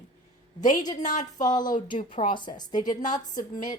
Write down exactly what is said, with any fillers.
They did not follow due process. They did not submit